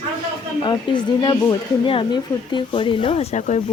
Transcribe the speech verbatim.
পিছদিনা বহুতখিনি আমি ফূৰ্তি কৰিলোঁ সঁচাকৈ